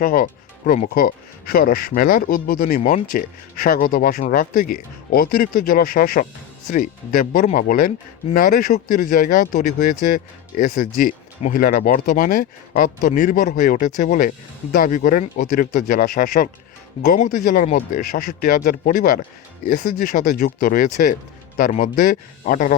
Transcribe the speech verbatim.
সহ প্রমুখ। সরস মেলার উদ্বোধনী মঞ্চে স্বাগত ভাষণ রাখতে গিয়ে অতিরিক্ত জেলা শাসক শ্রী দেববর্মা বলেন, নারী শক্তির জায়গা তৈরি হয়েছে এসএসজি। মহিলারা বর্তমানে আত্মনির্ভর হয়ে উঠেছে বলে দাবি করেন অতিরিক্ত জেলা শাসক। গোমতী জেলার মধ্যে সাতষট্টি হাজার পরিবার এসএসজির সাথে যুক্ত রয়েছে, তার মধ্যে আঠারো